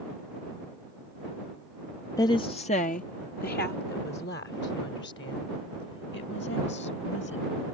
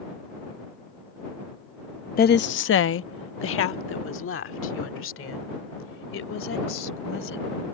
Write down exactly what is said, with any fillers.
That is to say, the half that was left, you understand. It was exquisite.